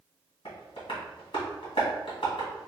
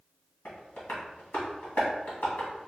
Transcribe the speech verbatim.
(no speech)